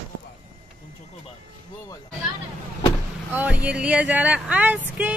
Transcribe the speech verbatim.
और ये लिया जा रहा है आइसक्रीम।